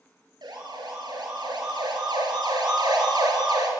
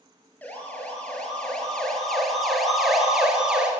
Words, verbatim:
(no speech)